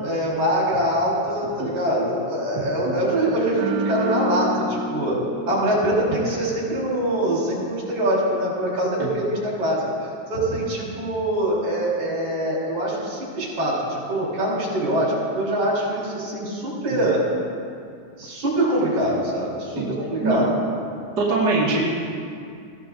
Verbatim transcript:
é, magra, alta, tá ligado? Eu, eu, eu, eu já vi os caras na lata, tipo, a mulher preta tem que ser sempre um, sempre um estereótipo, né? Por causa da feminista clássica. Então, assim, tipo, é, é, eu acho um simples fato de colocar um estereótipo, eu já acho isso, assim, super, super complicado, sabe? Super complicado. Totalmente.